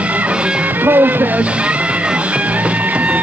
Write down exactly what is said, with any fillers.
Goldfish.